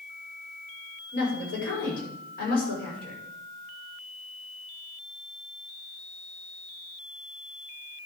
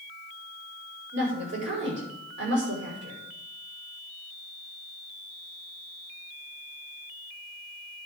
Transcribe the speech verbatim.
Nothing of the kind. I must look after it.